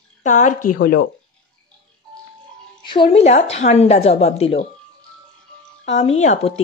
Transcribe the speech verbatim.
তার কি হলো? শর্মিলা ঠান্ডা জবাব দিল, আমি আপত্তি